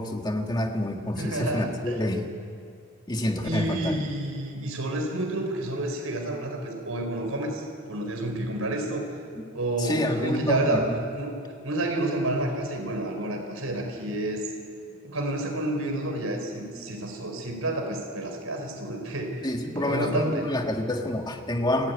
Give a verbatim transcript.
absolutamente nada como de conciencia financiera y y siento que me falta. Y y solo es muy duro porque solo es si te gastas la plata, pues, hoy o no comes, o no tienes con qué comprar esto, Sí, o a mí me porque ya, ¿verdad? Uno pasa. uno uno sabe que uno se para en la casa y bueno, algo habrá que hacer. Aquí es cuando uno está con viviendo solo ya es si si estás so sin plata, pues verás qué haces tú, te Sí, sí, por lo lo menos uno en importante. la casita es como: "Ah, tengo hambre".